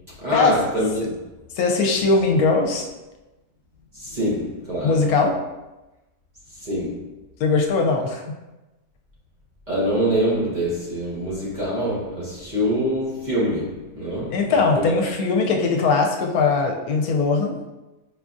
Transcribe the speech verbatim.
Ah, você assistiu Mean Girls? Sim, claro. Musical? Sim. Você gostou ou não? Ah, não lembro desse musical. Eu assisti o filme, não? Então, tem o filme, que é aquele clássico com a Lindsay Lohan.